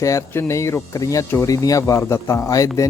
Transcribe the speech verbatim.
ਸ਼ਹਿਰ 'ਚ ਨਹੀਂ ਰੁਕ ਰਹੀਆਂ ਚੋਰੀ ਦੀਆਂ ਵਾਰਦਾਤਾਂ। ਆਏ ਦਿਨ